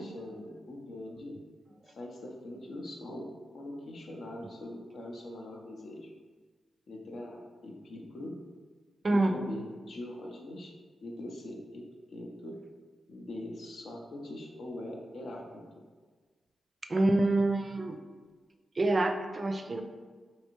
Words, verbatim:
Você entende? Sites da frente do sol foram questionados sobre qual é o seu maior desejo. Letra A, Epicuro. Letra Hum. B, Diógenes. Letra C, Epiteto. D, Sócrates ou E, Heráclito? Hum, Heráclito, acho que não.